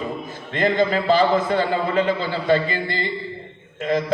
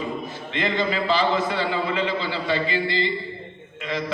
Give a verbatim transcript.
రియల్గా మేము బాగా వస్తుంది అన్న ఊళ్ళలో కొంచెం తగ్గింది.